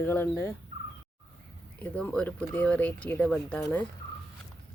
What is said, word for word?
ബഡ്ഡുകളുണ്ട്. ഇതും ഒരു പുതിയ വെറൈറ്റിയുടെ ബഡ്ഡാണ്.